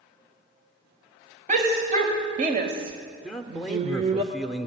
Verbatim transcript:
Mister Penis. Do not blame her for feeling